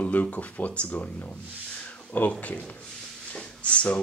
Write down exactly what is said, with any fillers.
look of what's going on. Okay, so